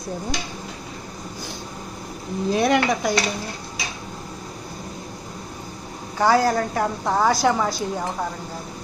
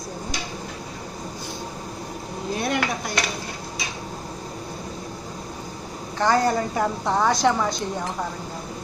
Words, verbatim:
ఏనండి తైలం కాయాలంటే అంత ఆషామాషి వ్యవహారం కాదు.